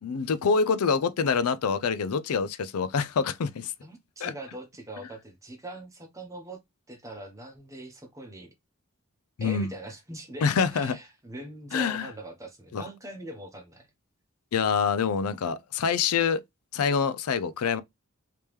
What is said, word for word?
んと、こういうことが起こってんだろうなとは分かるけど、どっちがどっちかちょっとわかん、わかんないっす。どっちがどっちか分かって、時間遡ってたらなんでそこに、えみたうん。いな感じで、全然分かんなかったですね。そう。何回見ても分かんない。いやー、でもなんか、最終、最後の最後、クライマ